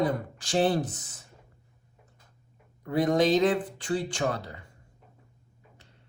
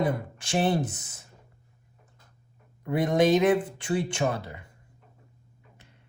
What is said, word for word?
chains relative to each other.